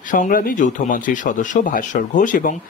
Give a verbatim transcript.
সংগ্রামী যৌথ মঞ্চের সদস্য ভাস্কর ঘোষ এবং